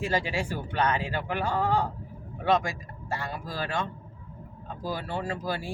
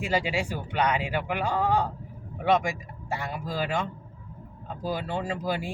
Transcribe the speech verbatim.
ที่เราจะได้สูบปลาเนี่ยเราก็ล่อล่อไปต่างอำเภอเนาะอำเภอโน้นอำเภอนี้